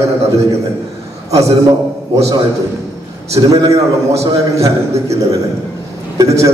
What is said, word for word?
അഭിനയിക്കുന്നത് ആ സിനിമ മോശമായിപ്പോയി. സിനിമയിൽ എങ്ങനെയാണല്ലോ മോശമായെങ്കിൽ ഞാൻ എന്തൊക്കെയില്ല പിന്നെ പിന്നെ